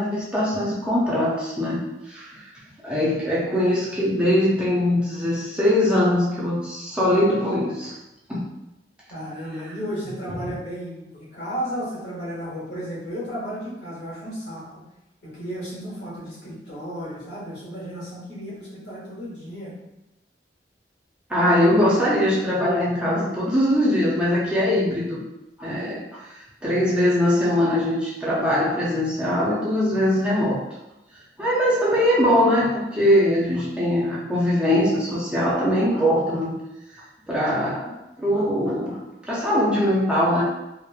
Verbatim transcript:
licitações e contratos, né? É, é com isso que desde tem dezesseis anos que eu só lido com isso. Caramba, e hoje você trabalha bem de casa ou você trabalha na rua? Por exemplo, eu trabalho de casa, eu acho um saco. Eu queria, eu sinto falta de escritório, sabe? Eu sou da geração que ia para o escritório todo dia. Ah, eu gostaria de trabalhar em casa todos os dias, mas aqui é híbrido. É, três vezes na semana a gente trabalha presencial e duas vezes remoto. Mas, mas também é bom, né? Porque a gente tem a convivência social também importa para a saúde mental, né?